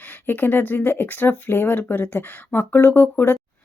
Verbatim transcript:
ಏಕೆಂದರೆ ಅದರಿಂದ extra flavour ಬರುತ್ತೆ. ಮಕ್ಕಳಿಗೂ ಕೂಡ